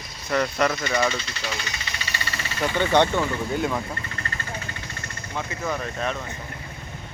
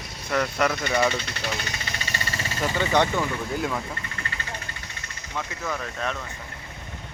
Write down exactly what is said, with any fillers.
sir sir आड सत्र काट उंटर इल्ली माक माक आड